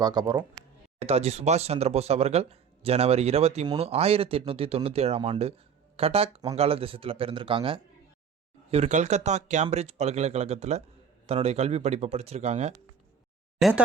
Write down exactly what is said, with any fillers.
பார்க்க போகிறோம். நேதாஜி சுபாஷ் சந்திரபோஸ் அவர்கள் ஜனவரி இருபத்தி மூணு ஆயிரத்தி எட்நூற்றி தொண்ணூற்றி ஏழாம் ஆண்டு கட்டாக் வங்காளதேசத்தில் பிறந்திருக்காங்க. இவர் கல்கத்தா கேம்பிரிட்ஜ் பல்கலைக்கழகத்தில் தன்னுடைய கல்வி படிப்பை படிச்சிருக்காங்க. நேதாஜி